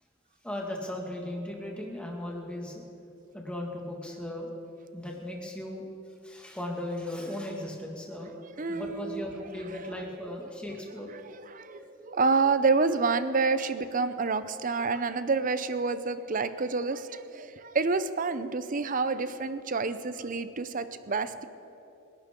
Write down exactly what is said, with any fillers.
Uh, that sounds really integrating. I'm always uh, drawn to books uh, that makes you ponder your own existence. Uh, what was your favorite life uh, she explored? Uh, there was one where she became a rock star and another where she was a glycologist. It was fun to see how different choices lead to such vast